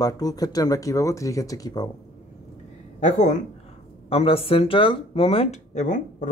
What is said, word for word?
বা টুর ক্ষেত্রে আমরা কী পাবো, থ্রির ক্ষেত্রে কী পাবো। এখন আমরা সেন্ট্রাল মোমেন্ট এবং